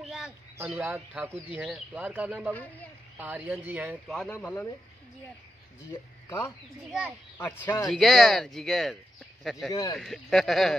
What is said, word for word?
अनुराग ठाकुर जी हैं। तुम्हारा का नाम बाबू? आर्यन जी हैं। तुम्हारा नाम भला में? जी का? जिगर। अच्छा जिगर जिगर जिगर